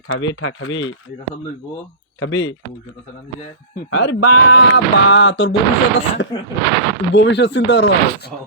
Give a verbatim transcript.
খাবি ঠা খাবি এই কথা লইব খাবি ভবিষ্যৎ আছে না নিজে আরে বাবা তোর ভবিষ্যৎ আছে ভবিষ্যৎ চিন্তা কর